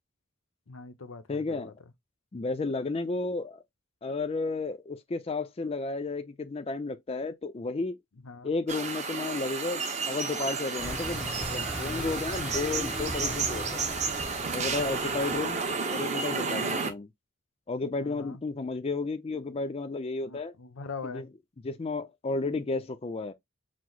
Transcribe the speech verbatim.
हाँ ये तो बात है, ठीक है। सही बात है। वैसे लगने को अगर उसके हिसाब से लगाया जाए कि कितना टाइम लगता है, तो वही हाँ। एक रूम में तुम्हें लगेगा। अगर दोपहर से रूम है तो रूम जो होता है ना, दो दो तरीके से होता है। एक होता है ऑक्यूपाइड रूम, और एक होता है डिपार्टमेंट रूम। ऑक्यूपाइड का मतलब हाँ तुम समझ गए होगे कि ऑक्यूपाइड का मतलब यही होता हाँ, है भरा कि हुआ है। जिस जिसमें ऑलरेडी गेस्ट रखा हुआ है।